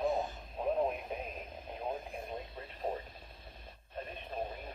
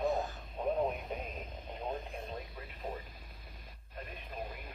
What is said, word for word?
Runaway Bay, York and Lake Bridgeport. Additional